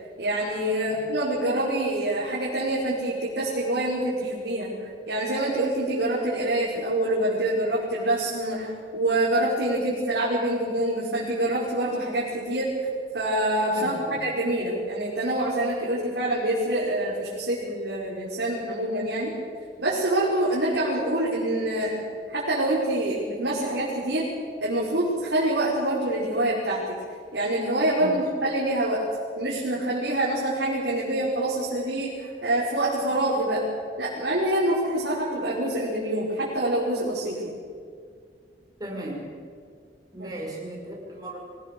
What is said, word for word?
يعني لما بتجربي حاجة تانية فانت بتكتسبي هواية ممكن تحبيها. يعني زي ما انت قلتي، انت جربتي القراية في الأول، وبعد كده جربتي الرسم، وجربتي انك انت تلعبي بينج بونج، فانت جربتي برضه حاجات كتير. فبصراحة حاجة جميلة، يعني التنوع زي ما انت قلتي فعلا بيفرق في شخصية الإنسان عموما يعني. بس برضه نرجع ونقول إن حتى لو انت بتمارسي حاجات كتير، المفروض تخلي وقت برضه للهواية بتاعتك. يعني الهواية برضه نخلي ليها وقت، مش نخليها مثلا حاجة جانبية وخلاص اصل دي في وقت فراغي بقى، لا، مع ان هي المفروض بصراحة تبقى جزء من اليوم حتى ولو جزء بسيط. تمام، ماشي، نتقابل مرة